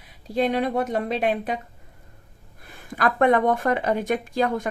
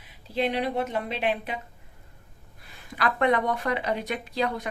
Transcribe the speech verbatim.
ठीक है, इन्होंने बहुत लंबे टाइम तक आपका लव ऑफर रिजेक्ट किया हो सकता